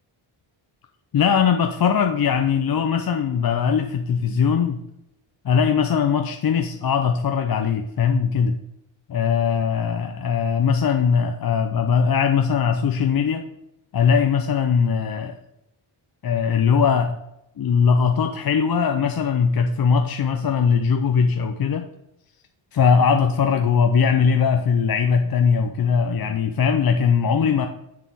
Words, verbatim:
لا انا بتفرج يعني اللي هو مثلا بقلب في التلفزيون، الاقي مثلا ماتش تنس اقعد اتفرج عليه، فاهم كده. آه آه مثلا آه، ابقى قاعد مثلا على السوشيال ميديا، الاقي مثلا آه آه اللي هو لقطات حلوة مثلا كانت في ماتش مثلا لجوكوفيتش او كده، فاقعد اتفرج هو بيعمل ايه بقى في اللعيبة التانية وكده يعني، فاهم. لكن عمري ما